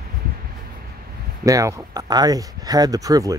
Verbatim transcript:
Now, I had the privilege